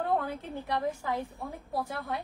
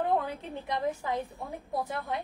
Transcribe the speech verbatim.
অনেকে নিকাবের সাইজ অনেক পচা হয়,